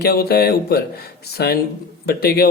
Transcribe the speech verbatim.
क्या होता है ऊपर साइन बट्टे क्या